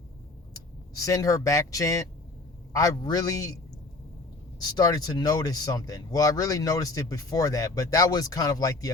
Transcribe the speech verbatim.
send her back chant, I really started to notice something. Well, I really noticed it before that, but that was kind of like the